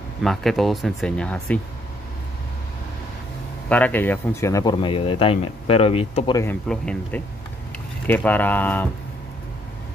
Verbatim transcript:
Más que todo se enseña así, para que ella funcione por medio de timer. Pero he visto, por ejemplo, gente que para